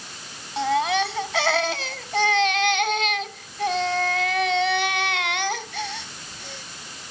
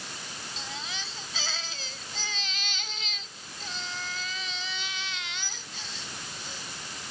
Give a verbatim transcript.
(no speech)